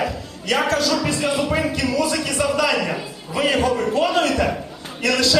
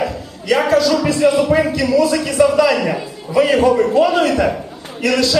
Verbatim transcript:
Я кажу після зупинки музики завдання. Ви його виконуєте і лише